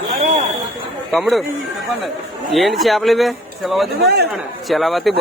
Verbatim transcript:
తమ్ముడు ఏంటి చేపలు ఇవి? చిలవతి